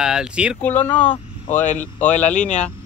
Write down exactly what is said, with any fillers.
¿Al círculo no? ¿O en, o en la línea?